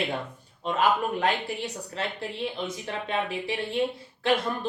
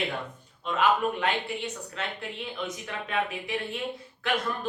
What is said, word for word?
और आप लोग लाइक करिए, सब्सक्राइब करिए और इसी तरह प्यार देते रहिए। कल हम